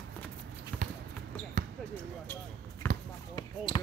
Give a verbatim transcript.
这就是一个。